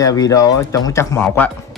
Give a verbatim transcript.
video trong cái chắc một á